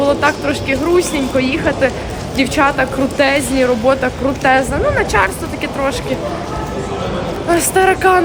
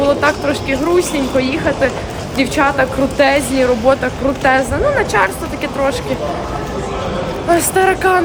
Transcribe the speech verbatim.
Було так трошки грустненько їхати. Дівчата крутезні, робота крутезна. Ну, начальство таке трошки. Ось таракан.